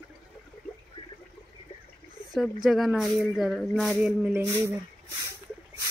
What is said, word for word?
सब जगह नारियल नारियल मिलेंगे इधर।